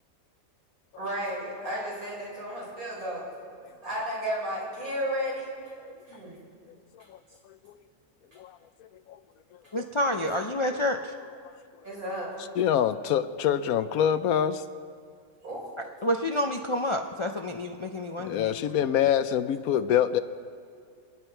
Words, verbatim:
Right. I just said that to him. I still go. I done got my gear ready. Miss Tanya, are you at church? It's up. She on t- church on Clubhouse. Well, she normally come up, so that's what make me, making me wonder. Yeah, she been mad since we put belt that.